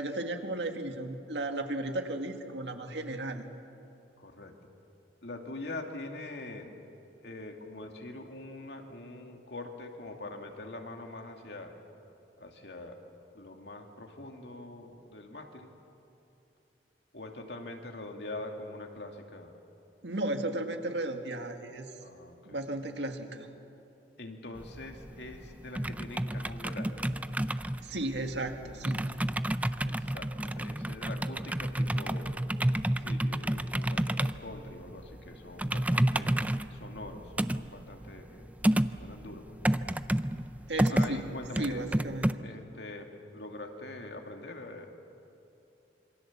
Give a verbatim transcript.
Yo tenía como la definición, la, la primerita que os diste, como la más general. Correcto. La tuya tiene, eh, como decir, una, un corte como para meter la mano más hacia, hacia lo más profundo del mástil. ¿O es totalmente redondeada como una clásica? No, es totalmente redondeada, es okay. Bastante clásica. Entonces es de las que tienen acústica. Sí, exacto, sí. Eso sí, sí, básicamente. Este, ¿lograste aprender